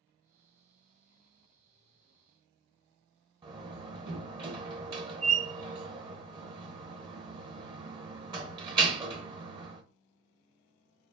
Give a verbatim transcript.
(no speech)